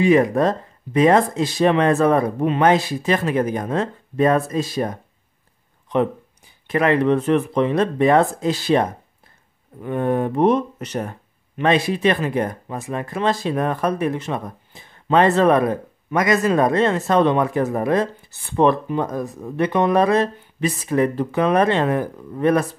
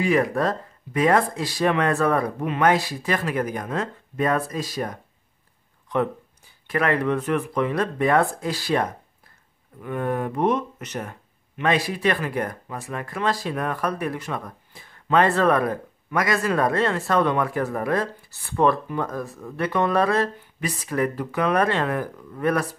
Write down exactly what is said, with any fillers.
Bu yerda beyaz eşya mayazalari, bu maishiy texnika degani beyaz eşya. Xo'p, kerakli bo'lsa yozib qo'yinglar, beyaz eşya. E, bu o'sha maishiy texnika, masalan, kir mashina, xolodilnik shunaqa. Mayazalari, magazinlari, ya'ni savdo markazlari, sport do'konlari, bisiklet do'konlari, ya'ni velosiped